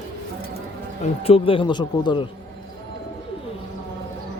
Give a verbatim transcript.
চোখ দেখেন দর্শক কবুতরের।